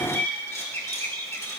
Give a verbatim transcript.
(no speech)